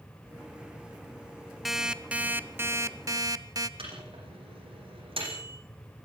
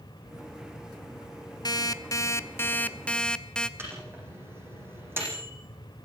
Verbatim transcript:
(no speech)